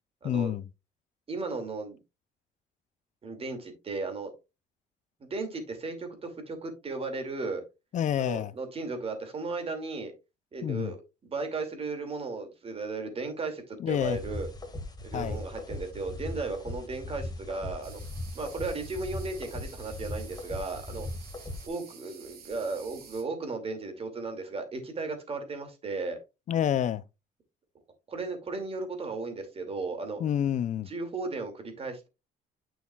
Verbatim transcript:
あの、うん。今のの電池って、あの、電池って正極と負極って呼ばれる、えあの、え、の金属があって、その間に、えっと、うん。媒介するものを伝える電解質って呼ばれええ、る、るはい。ものが入ってるんですよ。現在はこの電解質が、あの、まあ、これはリチウムイオン電池に限った話じゃないんですが、あの、多くが、多く、多くの電池で共通なんですが、液体が使われていまして、ええ、これ、これによることが多いんですけど、あうの、ん。重放電を繰り返し